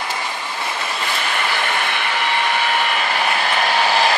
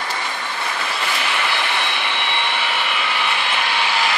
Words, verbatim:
(no speech)